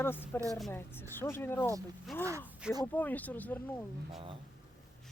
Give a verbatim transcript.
Зараз перевернеться. Що ж він робить? О, його повністю розвернуло.